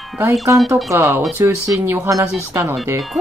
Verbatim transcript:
外観とかを中心にお話ししたので、